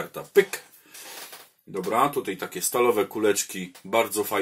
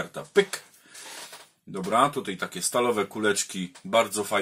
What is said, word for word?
karta, pyk. Dobra, tutaj takie stalowe kuleczki, bardzo fajne.